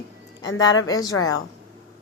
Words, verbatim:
and that of Israel.